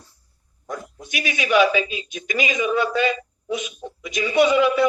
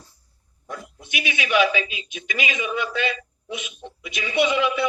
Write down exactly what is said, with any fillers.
और सीधी सी बात है कि जितनी जरूरत है, उस जिनको जरूरत है